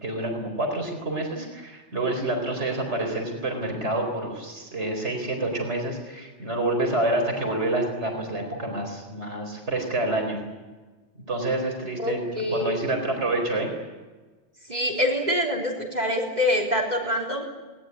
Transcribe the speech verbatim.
que dura como cuatro o cinco meses. Luego el cilantro se desaparece del supermercado por eh, seis, siete, ocho meses y no lo vuelves a ver hasta que vuelve la, la, pues, la época más, más fresca del año. Entonces es triste, okay. Cuando hay cilantro aprovecho, ¿eh? Sí, es interesante escuchar este dato random